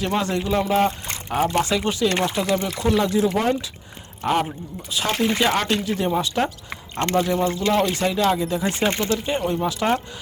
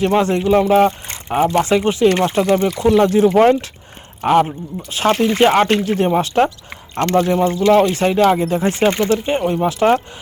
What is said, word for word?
যে মাছ এইগুলো আমরা বাছাই করছি, এই মাছটা যাবে খুলনা জিরো পয়েন্ট। আর সাত ইঞ্চি আট ইঞ্চি যে মাছটা আমরা যে মাছগুলো ওই সাইডে আগে দেখাইছি আপনাদেরকে, ওই মাছটা